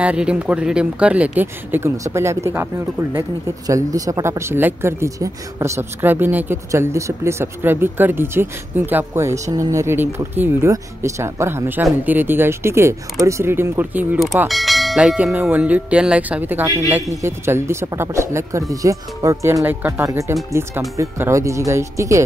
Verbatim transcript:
Redeem code redeem कर लेते, लेकिन उससे पहले अभी तक आपने वीडियो को लाइक नहीं किया तो जल्दी से फटाफट से लाइक कर दीजिए, और सब्सक्राइब भी नहीं किया तो जल्दी से प्लीज़ सब्सक्राइब भी कर दीजिए, क्योंकि आपको ऐसे नए नए रिडीम कोड की वीडियो इस चैनल पर हमेशा मिलती रहती है, ठीक है। और इस रिडीम कोड की वीडियो का लाइक है मैं ओनली टेन लाइक्स, अभी तक आपने लाइक नहीं किया तो जल्दी से फटाफट से लाइक कर दीजिए, और टेन लाइक का टारगेट हम प्लीज़ कंप्लीट करवा दीजिएगा, ठीक है।